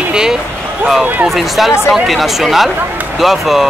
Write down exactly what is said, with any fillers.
autorités euh, provinciales tant que nationales doivent euh,